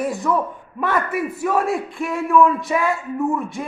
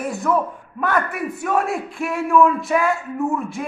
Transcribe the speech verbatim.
Ma attenzione che non c'è l'urgenza.